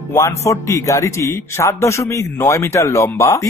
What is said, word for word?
one forty গাড়িটি সাত দশমিক নয় মিটার লম্বা,